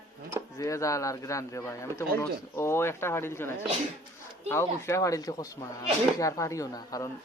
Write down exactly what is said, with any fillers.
যে জাল আর গ্রান রে ভাই আমি তো মনে ও একটা ফাড়িল চলে আও গুছা ফাড়িলছে কসমা আমি আর ফাড়িও না কারণ